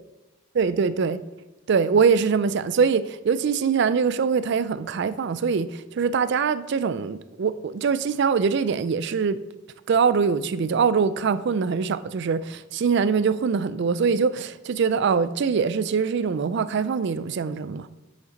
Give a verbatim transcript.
对对对对，我也是这么想。所以，尤其新西兰这个社会，它也很开放，所以就是大家这种，我我就是新西兰，我觉得这一点也是跟澳洲有区别。就澳洲看混的很少，就是新西兰这边就混的很多，所以就就觉得哦，这也是其实是一种文化开放的一种象征嘛。